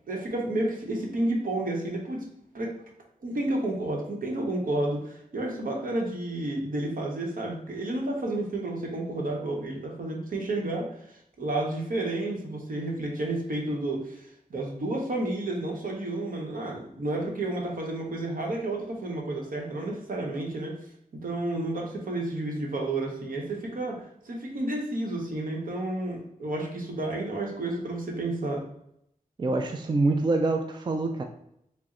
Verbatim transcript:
Fica meio que esse ping-pong, assim, né? Putz, pra- com quem que eu concordo? Com quem que eu concordo? E eu acho isso bacana de, dele fazer, sabe? Porque ele não tá fazendo filme pra você concordar com alguém, ele tá fazendo pra você enxergar lados diferentes, você refletir a respeito do, das duas famílias, não só de uma. Ah, não é porque uma tá fazendo uma coisa errada que a outra tá fazendo uma coisa certa, não necessariamente, né? Então não dá pra você fazer esse juízo de valor assim, aí você fica, você fica indeciso, assim, né? Então eu acho que isso dá ainda mais coisas pra você pensar. Eu acho isso muito legal que tu falou, cara.